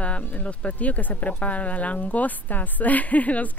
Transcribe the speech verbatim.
en los platillos que se preparan, las langostas, los